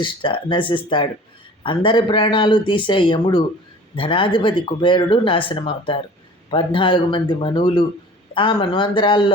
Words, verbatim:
నశిస్తాడు. అందరి ప్రాణాలు తీసే యముడు, ధనాధిపతి కుబేరుడు నాశనమవుతారు. పద్నాలుగు మంది మనువులు, ఆ మన్వంతరాల్లో